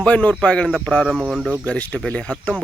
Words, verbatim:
ಒಂಬೈನೂರು ರೂಪಾಯಿಗಳಿಂದ ಪ್ರಾರಂಭಗೊಂಡು ಗರಿಷ್ಠ ಬೆಲೆ ಹತ್ತೊಂಬತ್ತು